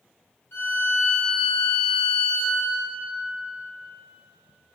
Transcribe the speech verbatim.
(no speech)